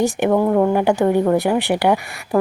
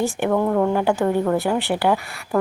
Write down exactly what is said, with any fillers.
এবং রান্নাটা তৈরি করেছিলাম সেটা